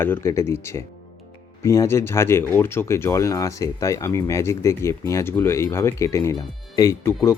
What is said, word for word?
গাজর কেটে দিচ্ছে। পেঁয়াজের ঝাঁজে ওর চোখে জল না আসে তাই আমি ম্যাজিক দেখিয়ে পেঁয়াজগুলো এইভাবে কেটে নিলাম। এই টুকরো